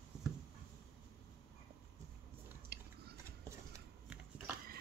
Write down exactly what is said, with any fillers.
(no speech)